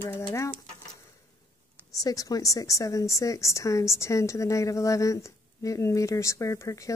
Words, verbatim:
Dry that out. six point six seven six times ten to the negative eleventh Newton meters squared per kilogram.